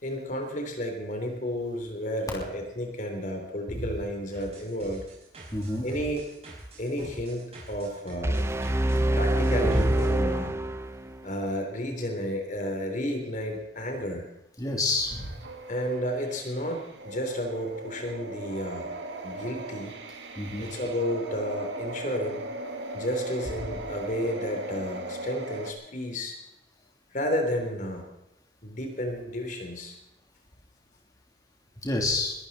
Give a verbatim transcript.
In conflicts like Manipur's, where uh, ethnic and uh, political lines are involved, Mm-hmm. any any hint of uh, practicality can uh, regenerate, uh, reignite anger. Yes. And uh, it's not just about pushing the uh, guilty, it's about uh, ensuring justice in a way that uh, strengthens peace rather than uh, deepen divisions. Yes.